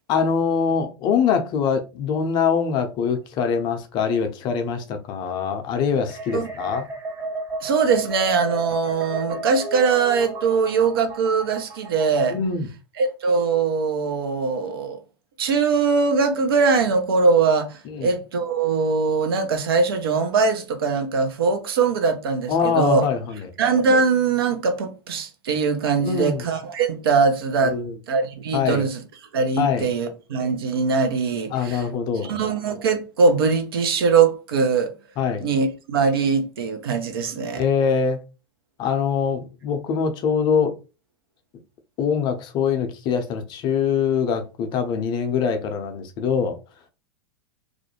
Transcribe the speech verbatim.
あの、音楽はどんな音楽をよく聞かれますか？あるいは聞かれましたか？あるいは好きですか？そうですね。あのー昔から、えっと、洋楽が好きで、うん。えっと、中学ぐらいの頃は、うん。えっと、なんか最初ジョン・バイズとかなんかフォークソングだったんですけああ、はど、いはい。だんだんなんかポップスっていう感じで、うん。カーペンターズだっうん。たり、ビーはい。トルズだったりっはい。ていう感じになり、ああ、なるほそど。の後結構ブリティッシュロックはい。にハマりっていう感じですね。えー、あの、僕もちょうど音楽そういうの聞き出したの中学多分にねんぐらいからなんですけど、